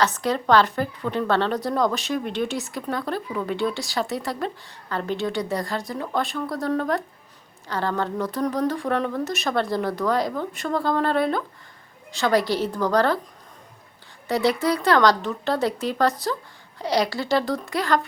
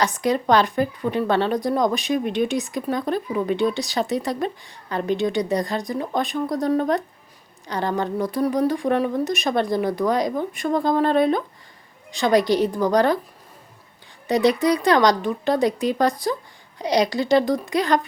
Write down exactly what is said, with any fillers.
আজকের perfect pudding বানানোর জন্য অবশ্যই ভিডিওটি স্কিপ না করে পুরো ভিডিওটির সাথেই থাকবেন। আর ভিডিওটি দেখার জন্য অসংখ্য ধন্যবাদ। আর আমার নতুন বন্ধু পুরানো বন্ধু সবার জন্য দোয়া এবং শুভকামনা রইল। সবাইকে ঈদ মোবারক। তাই দেখতে দেখতে আমার দুধটা দেখতেই পাচ্ছ, এক লিটার দুধকে হাফ